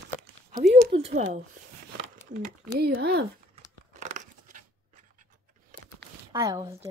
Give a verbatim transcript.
Have you opened twelve? Yeah, you have. I always do.